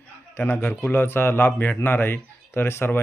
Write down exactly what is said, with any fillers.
त्यांना घरकुलाचा लाभ भेटणार आहे. तर सर्व